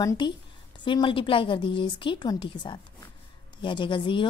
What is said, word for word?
twenty, तो फिर multiply कर दीजिए इसकी ट्वेंटी के साथ, तो यह आ जाएगा ज़ीरो